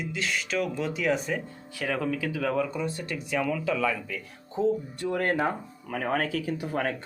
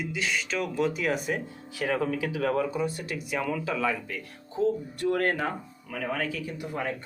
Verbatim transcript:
নির্দিষ্ট গতি আছে সেরকমই কিন্তু ব্যবহার করা হচ্ছে, ঠিক যেমনটা লাগবে, খুব জোরে না। মানে অনেকেই কিন্তু অনেক